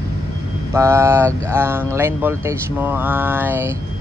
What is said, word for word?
Pag ang line voltage mo ay